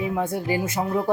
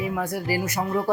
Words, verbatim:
এই মাছের রেণু সংগ্রহ